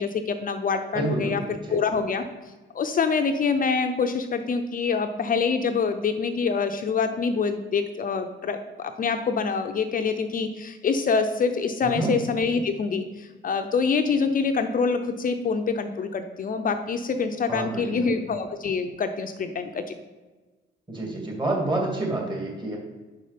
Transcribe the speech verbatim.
जैसे कि अपना हाँ वाटपैड हो जी, गया या फिर अच्छा। कोरा हो गया। उस समय देखिए मैं कोशिश करती हूँ कि अ, पहले ही जब देखने की अ, शुरुआत में ही बोल देख अ, ट्र अपने आप को बना ये कह लेती हूँ कि इस सिर्फ़ इस हाँ, समय से इस हाँ। समय ही देखूँगी। अ, तो ये चीज़ों के लिए कंट्रोल खुद से ही फ़ोन पे कंट्रोल करती हूँ। बाकी सिर्फ़ इंस्टाग्राम बहुत के लिए बढ़िया। ही हाँ, जी करती हूँ स्क्रीन टाइम का। जी। जी, जी, जी। बहुत बहुत अच्छी बात है ये कि